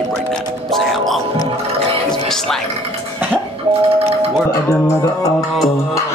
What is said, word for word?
right now. Say how long? It's been slacking. Word.